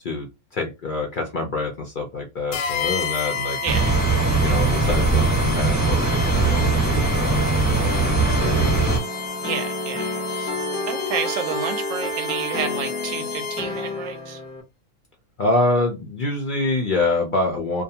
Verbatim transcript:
to take uh, catch my breath and stuff like that. So other than that, like you know, besides the passport, yeah, yeah. Okay, so the lunch break, and do you have like two fifteen minute breaks? Uh, usually, yeah, about a one